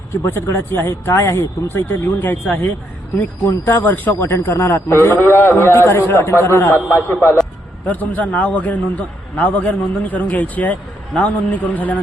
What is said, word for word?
की बचत गटाची आहे, काय आहे तुमचं इथे लिहून घ्यायचं आहे. तुम्ही कोणता वर्कशॉप अटेंड करणार आहात, म्हणजे कोणती कार्यशाळा अटेंड करणार आहात, तर तुमचं नाव वगैरे नोंद नाव वगैरे नोंदणी करून घ्यायची आहे. नाव नोंदणी करून झाल्यानंतर